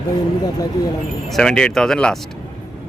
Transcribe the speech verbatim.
Seventy eight thousand last.